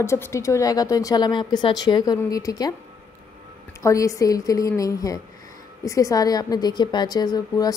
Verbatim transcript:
और जब स्टिच हो जाएगा तो इंशाल्लाह मैं आपके साथ शेयर करूँगी, ठीक है। और ये सेल के लिए नहीं है, इसके सारे आपने देखे पैचेस और पूरा